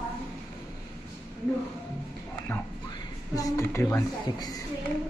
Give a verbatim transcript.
No. This is the three one six.